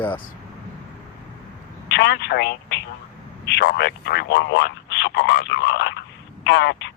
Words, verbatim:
Yes. Transferring to Charmex three one one supervisor line. At